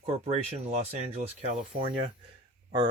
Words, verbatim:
Corporation in Los Angeles, California.